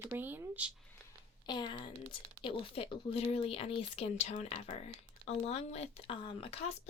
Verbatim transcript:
range, and it will fit literally any skin tone ever. Along with um, a cosplay